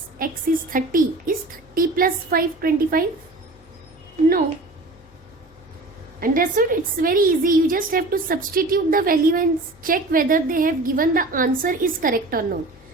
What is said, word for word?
x is thirty. Is thirty plus five twenty-five? No. Understood? It's very easy. You just have to substitute the value and check whether they have given the answer is correct or not.